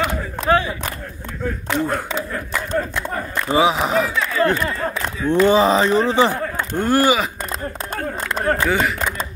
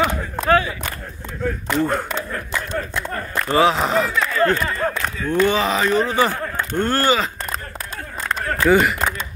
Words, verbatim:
우와, 우와, 요러다. 으아.